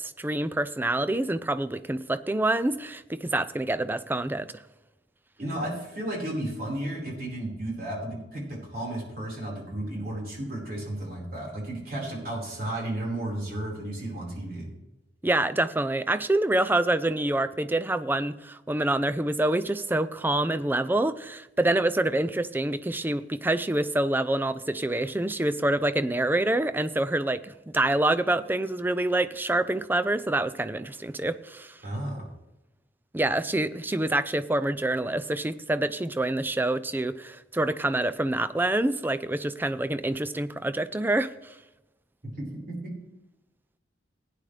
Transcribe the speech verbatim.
extreme personalities and probably conflicting ones because that's going to get the best content. You know, I feel like it would be funnier if they didn't do that, but they pick the calmest person out the grouping or to portray something like that. Like you could catch them outside and they're more reserved when you see them on T V. Yeah, definitely. Actually, in the Real Housewives of New York, they did have one woman on there who was always just so calm and level. But then it was sort of interesting because she because she was so level in all the situations, she was sort of like a narrator. And so her like dialogue about things was really like sharp and clever. So that was kind of interesting too. Ah. Yeah, she she was actually a former journalist. So she said that she joined the show to sort of come at it from that lens. Like it was just kind of like an interesting project to her.